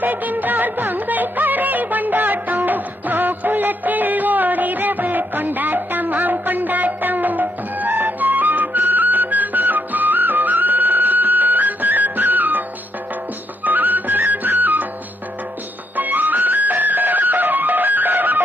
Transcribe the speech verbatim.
கட்டுகின்றார் கங்கை கரை கொண்டாட்டம் கோகுலத்தில் ஓரிரவு கொண்டாட்டமாம் கொண்டாட்டம்.